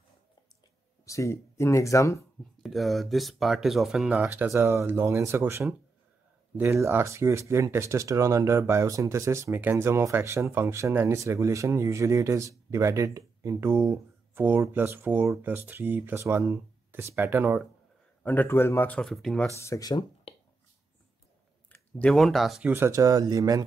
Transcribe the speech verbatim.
See, in exam, uh, this part is often asked as a long answer question. They'll ask you explain testosterone under biosynthesis, mechanism of action, function and its regulation. Usually it is divided into four plus four plus three plus one, this pattern, or under twelve marks or fifteen marks section. They won't ask you such a layman